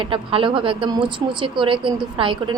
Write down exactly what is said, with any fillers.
এটা ভালোভাবে একদম মুচমুচে করে কিন্তু ফ্রাই করে